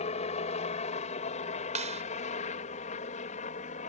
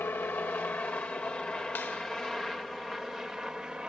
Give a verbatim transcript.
(no speech)